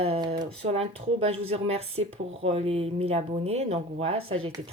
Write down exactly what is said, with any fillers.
Euh, sur l'intro, ben, je vous ai remercié pour euh, les mille abonnés. Donc voilà, ça j'ai été